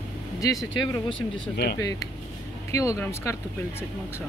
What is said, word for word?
десять евро восемьдесят да. копеек. Килограмм с картопель цить макса.